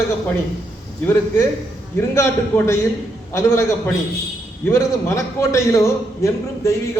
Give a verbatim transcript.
பணி. இவருக்கு இருங்காட்டுக்கோட்டையில் அலுவலக பணி. இவரது மனக்கோட்டையிலோ என்றும் தெய்வீக